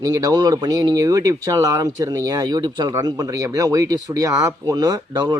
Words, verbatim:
நீங்கள் டவுன்லோட் பண்ணி நீங்கள் YouTube channel ஆரம்பிச்சிருந்தீங்க, YouTube channel run பண்ணுறீங்க அப்படின்னா ஒய்டி ஸ்டுடியோ ஆப் ஒன்று டவுன்லோட்